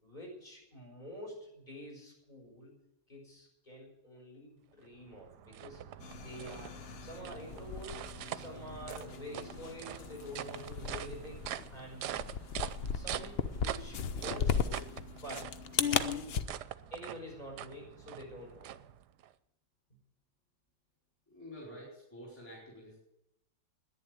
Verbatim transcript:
which most days school kids can only dream of, because they are, some are introverts, some are very spoiled, they don't want to do anything, and some wish to go to school, but anyone is not doing, so they don't go. Well, right, sports and activities